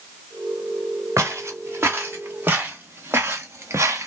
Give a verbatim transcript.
(no speech)